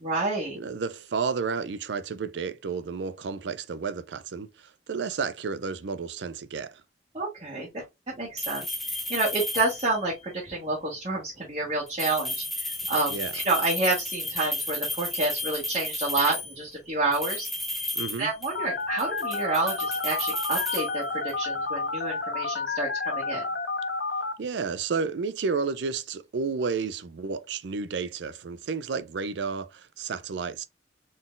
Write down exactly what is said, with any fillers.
You Right. know, the farther out you try to predict or the more complex the weather pattern, the less accurate those models tend to get. Okay, that, that makes sense. You know, it does sound like predicting local storms can be a real challenge. Um, Yeah. you know, I have seen times where the forecast really changed a lot in just a few hours. And hmm I'm wondering, how do meteorologists actually update their predictions when new information starts coming in? Yeah, so meteorologists always watch new data from things like radar, satellites,